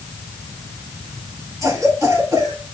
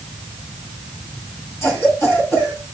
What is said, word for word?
(no speech)